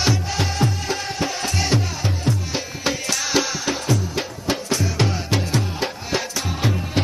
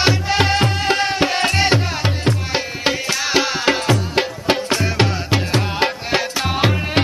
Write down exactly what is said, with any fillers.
(no speech)